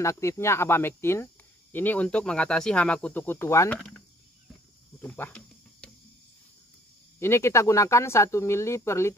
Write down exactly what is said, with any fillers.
Aktifnya abamectin ini untuk mengatasi hama kutu-kutuan. Tumpah. Ini kita gunakan satu mili per liter.